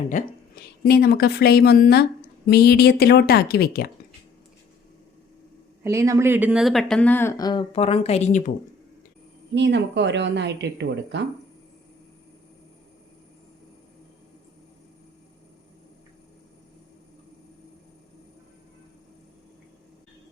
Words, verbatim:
ഉണ്ട്. ഇനി നമുക്ക് ഫ്ലെയിം ഒന്ന് മീഡിയത്തിലോട്ടാക്കി വയ്ക്കാം, അല്ലെങ്കിൽ നമ്മൾ ഇടുന്നത് പെട്ടെന്ന് പുറം കരിഞ്ഞു പോവും. ഇനി നമുക്ക് ഓരോന്നായിട്ട് ഇട്ട് കൊടുക്കാം.